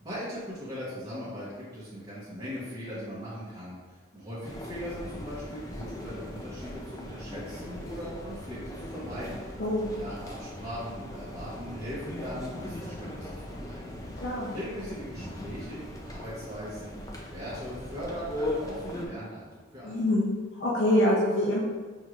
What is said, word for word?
Bei interkultureller Zusammenarbeit gibt es eine ganze Menge Fehler, die man machen kann. Häufige Fehler sind zum Beispiel, kulturelle Unterschiede zu unterschätzen oder Konflikte zu vermeiden. Oh, Klare Absprachen und Erwartungen helfen dann, Missverständnisse zu vermeiden. klar. Regelmäßige Gespräche über Arbeitsweisen und Werte fördern eine offene Lernatmosphäre für alle. Mhm. Okay, also wir